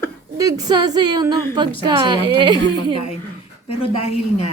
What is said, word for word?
Nagsasayaw ng pagkain. Nagsasayaw ng pagkain. Pero dahil nga,